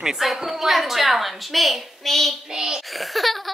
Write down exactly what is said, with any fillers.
So who won the challenge? Me. Me. Me.